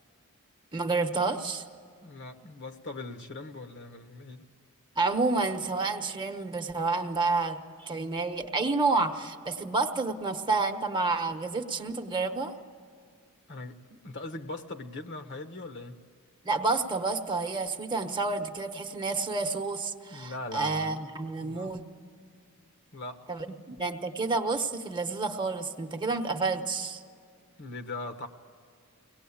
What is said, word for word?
ما جربتهاش. لا باستا بالشريمب ولا بالايه؟ عموما سواء شريمب سواء بقى كاليماري اي نوع، بس الباستا ذات نفسها انت ما جازفتش ان انت تجربها. انا ج- انت قصدك باستا بالجبنه والحاجات دي ولا ايه؟ لا باستا باستا هي سويت اند ساور كده، تحس ان هي صويا صوص لا لا لا آه على لا ليمون. لا. طب ده انت كده بص في اللذيذة خالص، انت كده متقفلتش. ليه ده طعم؟